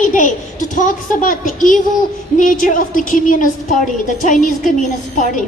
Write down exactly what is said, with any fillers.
Day to talk about the evil nature of the Communist Party, the Chinese Communist Party.